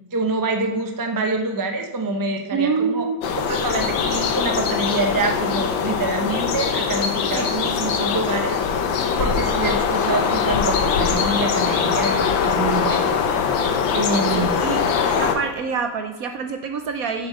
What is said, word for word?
Que uno va y degusta en varios lugares, como me estaría como aparte que un una pastelería ya como literalmente acá en Mexicali muchísimos lugares, porque sí he escuchado que la pastelería, panadería es muy buena. Em Y a Pa y a París y a Francia, ¿te gustaría ir?